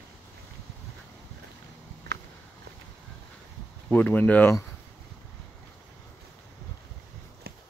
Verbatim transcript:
Wood window.